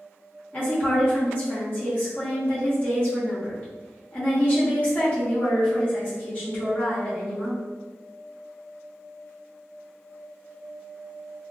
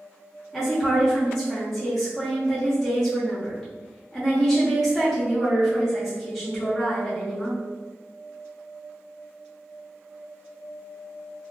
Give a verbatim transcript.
As he parted from his friends, he exclaimed that his days were numbered, and that he should be expecting the order for his execution to arrive at any moment.